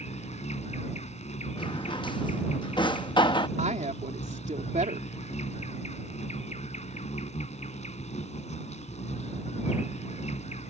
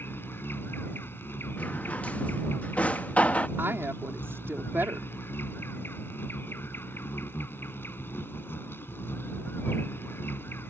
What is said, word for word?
I have what is still better.